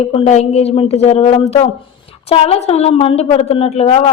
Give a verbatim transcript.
లేకుండా ఎంగేజ్మెంట్ జరగడంతో చాలా చాలా మండిపడుతున్నట్లుగా